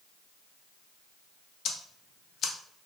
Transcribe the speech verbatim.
(no speech)